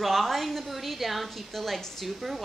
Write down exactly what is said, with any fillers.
drawing the booty down, keep the legs super wide.